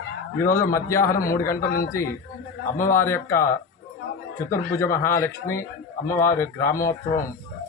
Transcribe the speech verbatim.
ఈరోజు మధ్యాహ్నం మూడు గంటల నుంచి అమ్మవారి యొక్క చతుర్భుజ మహాలక్ష్మి అమ్మవారి గ్రామోత్సవం